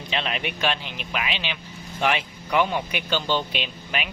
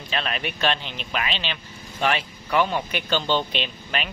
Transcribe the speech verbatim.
Trở lại với kênh hàng Nhật Bãi anh em. Rồi, có một cái combo kèm bán